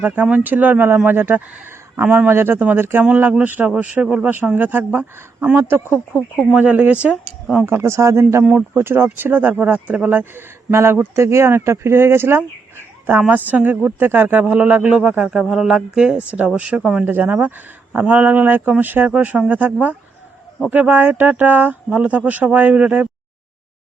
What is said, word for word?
কেমন ছিল আর মেলার মজাটা, আমার মজাটা তোমাদের কেমন লাগলো সেটা অবশ্যই বলবা, সঙ্গে থাকবা। আমার তো খুব খুব খুব মজা লেগেছে, কারণ কালকে সারাদিনটা মুড প্রচুর অফ ছিল। তারপর রাত্রেবেলায় মেলা ঘুরতে গিয়ে অনেকটা ফ্রি হয়ে গেছিলাম। তা আমার সঙ্গে ঘুরতে কার কার ভালো লাগলো বা কার কার ভালো লাগবে সেটা অবশ্যই কমেন্টে জানাবা। আর ভালো লাগলে লাইক কমেন্ট শেয়ার করে সঙ্গে থাকবা। ওকে বাই, টাটা, ভালো থাকো সবাই। ভিডিওটা